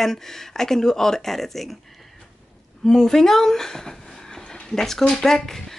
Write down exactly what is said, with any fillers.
and I can do all the editing. Moving on, let's go back